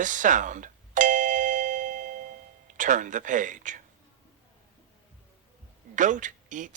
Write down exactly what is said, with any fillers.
this sound, turn the page. Goat eats